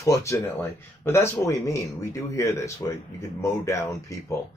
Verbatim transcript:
unfortunately. But that's what we mean. We do hear this, where you could mow down people